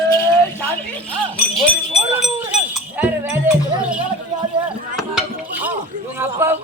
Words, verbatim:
ஒரு நூறு வேற வேலையை அப்பா